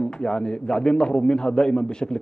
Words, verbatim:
يعني قاعدين نهرب منها دائما بشكل